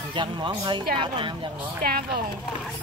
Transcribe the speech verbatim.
Dân món hơi chào mừng chào mừng